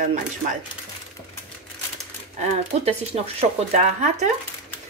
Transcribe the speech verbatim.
manchmal. Äh, gut, dass ich noch Schokolade hatte.